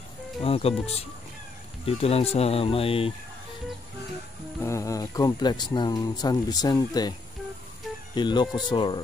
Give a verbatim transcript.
mga kabuksi. Dito lang sa may uh, complex ng San Vicente, Ilocos Sur.